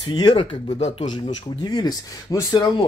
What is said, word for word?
Фьера, как бы, да, тоже немножко удивились, но все равно